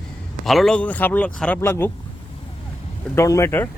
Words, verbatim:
ভালো লাগুক খারাপ লাগুক ডোন্ট ম্যাটার,